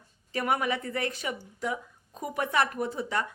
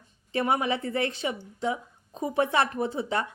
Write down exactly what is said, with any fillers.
तेव्हा मला तिचा एक शब्द खूपच आठवत होता.